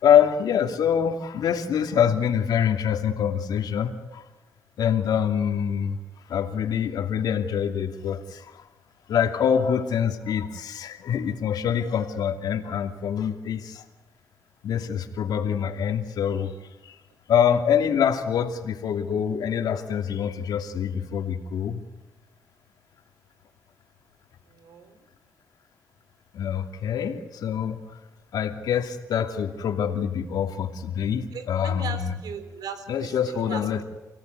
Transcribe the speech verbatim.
Uh, yeah, so this this has been a very interesting conversation, and um, I've really I've really enjoyed it. But like all good things, it's it must surely come to an end, and for me, this this is probably my end. So, um, any last words before we go? Any last things you want to just say before we go? Okay, so I guess that will probably be all for today. Okay, let me ask Um, you the last let's just question. Let hold me on. ask Let